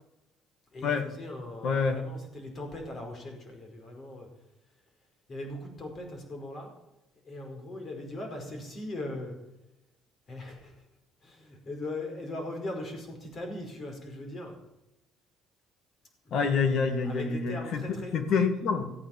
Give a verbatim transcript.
Et ouais. il faisait un, ouais. vraiment, c'était les tempêtes à La Rochelle, tu vois, il y avait vraiment, euh, il y avait beaucoup de tempêtes à ce moment-là. Et en gros, il avait dit, ouais, bah celle-ci, euh, elle, elle, doit, elle doit revenir de chez son petit ami, tu vois ce que je veux dire. Aïe, aïe, aïe, aïe, aïe, aïe, aïe. C'était terrifiant.